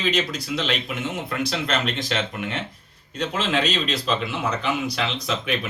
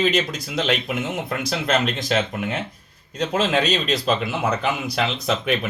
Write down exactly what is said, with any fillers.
Video பிடிச்சிருந்தால் like பண்ணுங்கள், உங்கள் ஃப்ரெண்ட்ஸ் அண்ட் ஃபேமிலிக்கும் ஷேர் பண்ணுங்கள். இதே போல் நிறைய வீடியோஸ் பார்க்கணுன்னா மறக்காம சேனலுக்கு சப்ஸ்கிரைப் பண்ணுங்கள்.